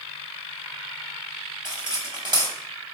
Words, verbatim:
(no speech)